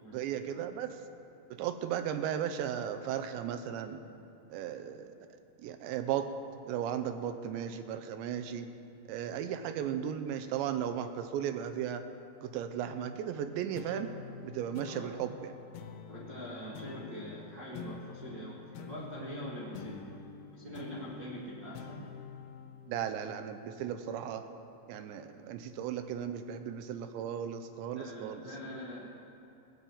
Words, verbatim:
زي كده بس. بتحط بقى جنبها يا باشا فرخة مثلا، آه، يا- بط لو عندك بط ماشي، فرخة ماشي، آه، أي حاجة من دول ماشي. طبعا لو مع فاصوليا يبقى فيها قطعة لحمة كده، فالدنيا فاهم بتبقى ماشية بالحب يعني. طب انت شكلك حابب الفاصوليا قوي، بتحبها اكتر هي ولا البسله؟ البسله باللحمه بتهيألي بتبقى احلى. لا لا لا، أنا البسلة بصراحة يعني نسيت أقول لك إن أنا مش بحب البسلة خالص خالص لا لا لا خالص. لا لا لا.